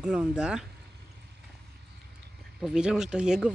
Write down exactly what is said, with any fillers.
Ogląda. Powiedział, że to jego